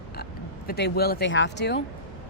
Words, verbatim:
but they will if they have to.